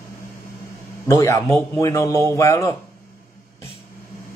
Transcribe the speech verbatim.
đôi ả một mùi nó lô vào luôn